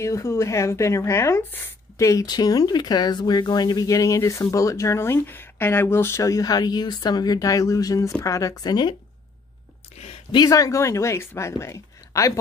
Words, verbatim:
You who have been around, stay tuned because we're going to be getting into some bullet journaling, and I will show you how to use some of your Dylusions products in it. These aren't going to waste, by the way. I bought